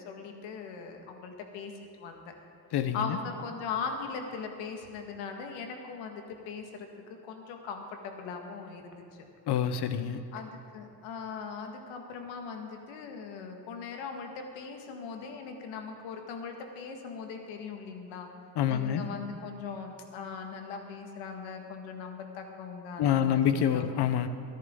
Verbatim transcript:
சொல்லிட்டு அவங்கள்ட்ட பேசிட்டு வந்தேன். சரிங்க. அவங்க கொஞ்சம் ஆங்கிலத்தில பேசினதுனால, எனக்கும் வந்துட்டு பேசுறதுக்கு கொஞ்சம் கம்ஃபர்டபுளாவும் இருந்துச்சு. ஓ! சரிங்க. அதுக்கு அ அதுக்கப்புறமா வந்துட்டு கொஞ்ச நேரம் அவங்கள்ட்ட பேசும்போதே எனக்கு நமக்கு ஒருத்தவங்கள்ட்ட பேசும்போதே தெரியும் இல்லீங்களா? ஆமாங்க. இவங்க வந்து கொஞ்சம் அ நல்லா பேசுறாங்க, கொஞ்சம் நம்பத்தக்கவங்க ஆ அந்த நம்பிக்கை மாதிரிலாம். வரும். ஆமா.